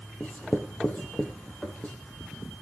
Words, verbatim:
(no speech)